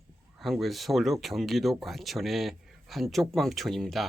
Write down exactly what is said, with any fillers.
한국에서 서울로 경기도 과천의 한 쪽방촌입니다.